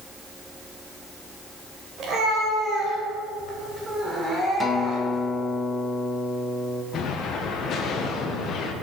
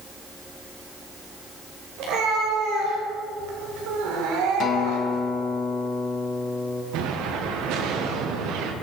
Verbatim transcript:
(no speech)